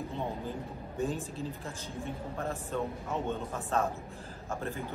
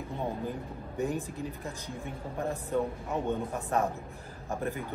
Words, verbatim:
um aumento bem significativo em comparação ao ano passado. A Prefeitura